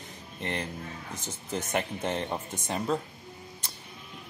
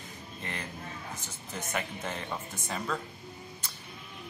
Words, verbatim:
Um, it's just the second day of December.